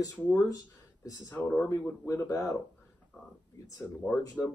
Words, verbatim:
Wars, this is how an army would win a battle. Uh, you'd send large numbers